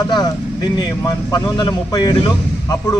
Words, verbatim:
దీన్ని పంతొమ్మిది వందల ముప్పై ఏడులో అప్పుడు